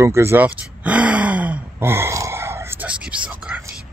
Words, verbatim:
und gesagt, oh, das gibt's doch gar nicht.